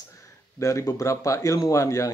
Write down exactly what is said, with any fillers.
dari beberapa ilmuwan yang